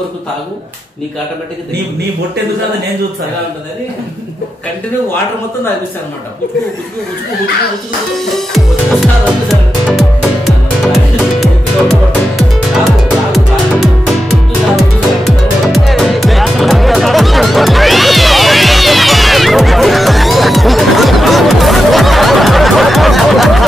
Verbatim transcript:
తాగు నీకు ఆటోమేటిక్ నీ బొట్టు ఎందుకు కదా నేను చూస్తాను ఎలా ఉంటుందని కంటిన్యూ వాటర్ మొత్తం తాగిస్తాను అనమాట.